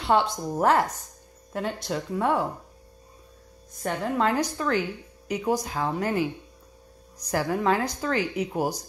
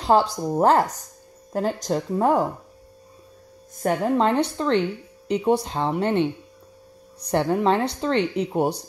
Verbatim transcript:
hops less than it took Mo. seven minus three equals how many? seven minus three equals